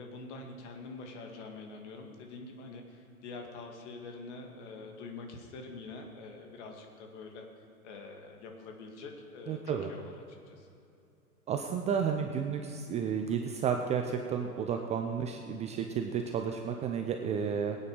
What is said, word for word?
Ve bunda, hani, kendim başaracağıma inanıyorum. Dediğin gibi, hani, diğer tavsiyelerini, eee, duymak isterim yine. Eee, birazcık da, böyle, eee, yapılabilecek. Eee, Evet, çok tabii. iyi olur açıkçası. Aslında, hani, günlük s eee, yedi saat gerçekten odaklanmış bir şekilde çalışmak, hani, ge eee